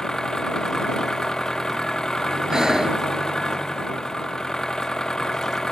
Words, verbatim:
(no speech)